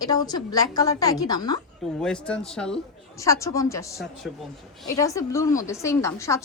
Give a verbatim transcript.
এটা হচ্ছে ব্ল্যাক কালারটা একই দাম না? তো ওয়েস্টার্ন শাল সাতশো পঞ্চাশ। সাতশো পঞ্চাশ। এটা আছে ব্লুর মধ্যে সেম দাম